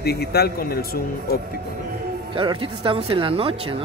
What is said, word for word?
digital con el zoom óptico, ¿no? Claro, ahorita estamos en la noche, ¿no?